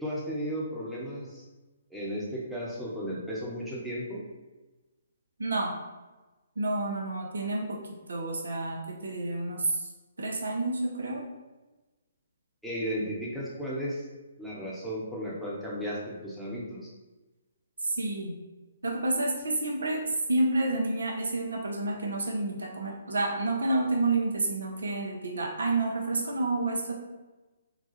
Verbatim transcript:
¿Tú has tenido problemas, en este caso, con el peso mucho tiempo? No, no, no, no, tienen poquito, o sea, ¿qué te diré? Unos tres años, yo creo. ¿E identificas cuál es la razón por la cual cambiaste tus hábitos? Sí. Lo que pasa es que siempre, siempre desde niña he sido una persona que no se limita a comer. O sea, no que no tengo límites, sino que diga, ay, no, refresco no, o esto.